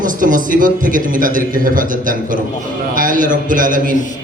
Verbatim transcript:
সমস্ত মুসিবত থেকে তুমি তাদেরকে হেফাজত দান করো। আল্লাহ রাব্বুল আলামিন